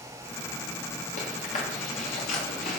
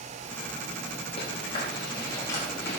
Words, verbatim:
(no speech)